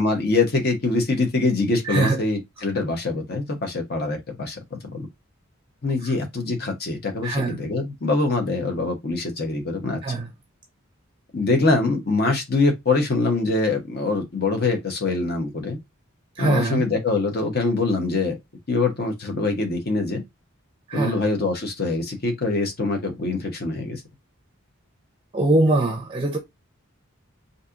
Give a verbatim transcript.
আমার ইয়ে থেকে কিউরিওসিটি থেকে জিজ্ঞেস করলাম, "আচ্ছা এই ছেলেটার বাসা কোথায়?" তো পাশের পাড়ার একটা বাসার কথা বলল। মানে যে এত যে খাচ্ছে টাকা-পয়সা কে হ্যাঁ। দেয়? বাবা-মা দেয়। ওর বাবা পুলিশের চাকরি করে। মানে আচ্ছা। হ্যাঁ। দেখলাম মাস দুই এক পরে শুনলাম যে ওর বড় ভাই একটা সোহেল নাম করে। আ ওর হ্যাঁ। সঙ্গে দেখা হলো। তো ওকে আমি বললাম যে, "কি ব্যাপার তোমার ছোট ভাইকে দেখি না যে?" তো বলল, হ্যাঁ। "ভাই ও তো অসুস্থ হয়ে গেছে।" কি কয়? "স্টোমাকে ইনফেকশন হয়ে গেছে।" ও মা! এটা তো